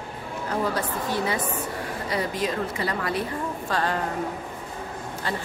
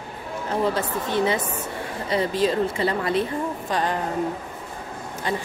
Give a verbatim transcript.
هو بس في ناس بيقروا الكلام عليها، ف